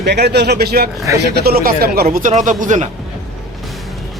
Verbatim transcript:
Bakery তো সব বেশিরভাগ প্রশিক্ষিত লোক কাজ কাম করো, বুঝছেন, ওরা তো বুঝে না।